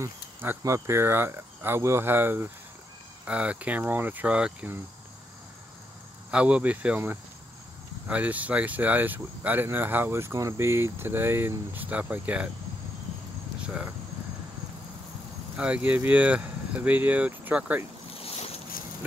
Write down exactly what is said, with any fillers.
I come up here, I, I will have a camera on the truck and I will be filming. I just, like I said, I just, I didn't know how it was going to be today and stuff like that. So, I'll give you a video to truck right